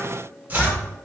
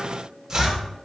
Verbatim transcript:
(no speech)